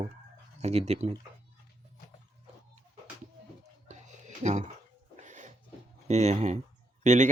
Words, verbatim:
nagidip mit. Oh. Yeah. Pili ka.